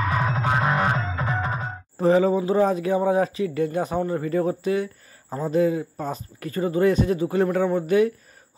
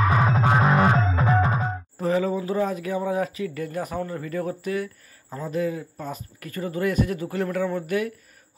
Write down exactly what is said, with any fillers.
তো হ্যালো বন্ধুরা, আজকে আমরা যাচ্ছি ডেঞ্জার সাউন্ডের ভিডিও করতে। আমাদের পাশ কিছুটা দূরে এসেছে, দু কিলোমিটারের মধ্যে